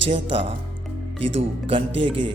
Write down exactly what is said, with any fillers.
ಚೇತ ಇದು ಗಂಟೆಗೆ